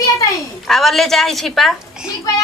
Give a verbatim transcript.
Our ले जा छिपा।